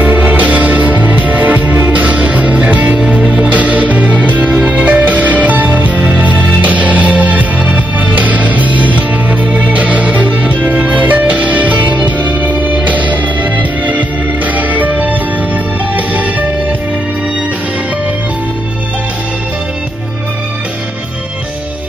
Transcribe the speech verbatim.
(no speech)